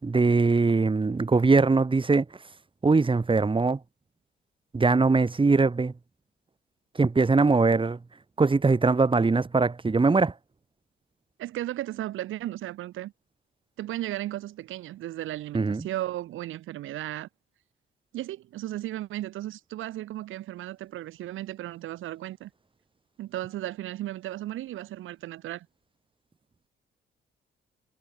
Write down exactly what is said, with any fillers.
de mm, gobiernos dice, uy, se enfermó, ya no me sirve, que empiecen a mover cositas y trampas malinas para que yo me muera. Es que es lo que te estaba planteando, o sea, de pronto te pueden llegar en cosas pequeñas, desde la Ujú. alimentación o en enfermedad, y así, sucesivamente. Entonces tú vas a ir como que enfermándote progresivamente, pero no te vas a dar cuenta. Entonces al final simplemente vas a morir y va a ser muerte natural.